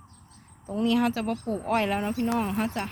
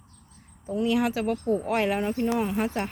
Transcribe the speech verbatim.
ตรงนี้เขาจะบ่ปลูกอ้อยแล้วนะพี่น้องเขาจะ